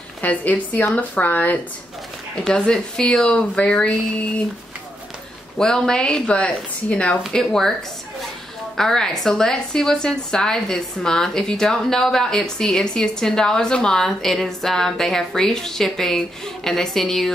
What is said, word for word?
Has Ipsy on the front. It doesn't feel very well made, but you know, it works. Alright, so let's see what's inside this month. If you don't know about Ipsy, Ipsy is ten dollars a month. It is um, they have free shipping and they send you